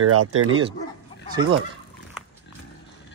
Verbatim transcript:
out there, and he is, see, look.